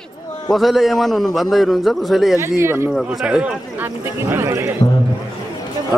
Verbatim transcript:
कसैले एमान हुनु भन्दै हुनुहुन्छ, कसैले एलजी भन्नु भएको छ है। हामी त किन